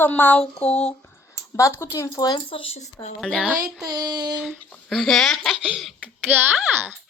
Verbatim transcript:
Малко. Батко ти инфлуенсър ще става. Здравейте! Кака?